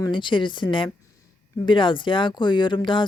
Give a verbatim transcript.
içerisine biraz yağ koyuyorum. Daha